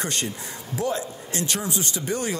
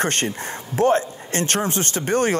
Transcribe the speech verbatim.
cushion. But in terms of stability,